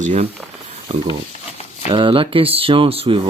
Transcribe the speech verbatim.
La question suivante.